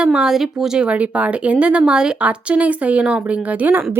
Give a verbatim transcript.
மாதிரி பூஜை வழிபாடு, எந்தெந்த மாதிரி அர்ச்சனை செய்யணும் அப்படிங்கிறதையும் நான்